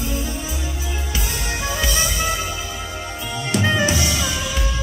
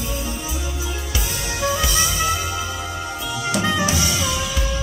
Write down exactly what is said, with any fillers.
(no speech)